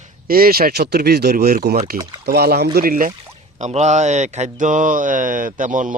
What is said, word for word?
এই ষাট সত্তর পিস ধরবো এরকম আর কি। তবে আলহামদুলিল্লাহ আমরা খাদ্য তেমন